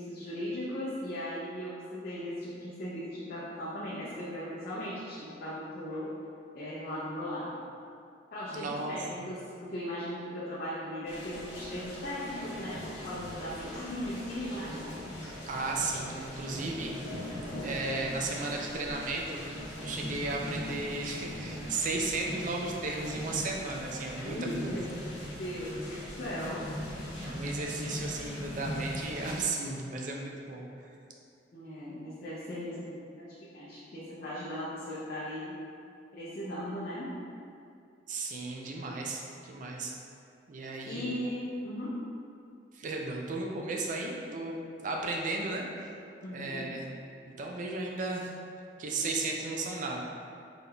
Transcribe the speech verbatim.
serviços jurídicos, e aí eu precisei desse tipo de serviço de tradução também, mas foi presencialmente, tinha um tradutor, eh, do lado do meu lado. Pronto, termos Nossa. técnicos, porque eu imagino que o teu trabalho também deve ter muitos termos técnicos, né, por causa da ciência, né? Ah, sim. Inclusive, eh, na semana de treinamento, eu cheguei a aprender seiscentos novos termos em uma semana, assim, é muita coisa. Meu Deus do céu. Um exercício, assim, da mente absurdo, mas é muito bom. É, mas deve ser mesmo muito gratificante, porque você tá ajudando a pessoa que tá ali precisando, né? Sim, demais, demais. E aí, E uhum, perdão, tô no começo ainda, tô aprendendo, né? uhum. É, então vejo ainda que esses seiscentos não são nada.